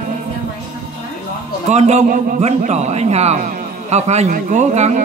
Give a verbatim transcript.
Con Đông vẫn tỏ anh hào, học hành cố gắng